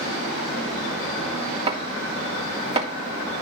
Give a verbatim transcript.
(no speech)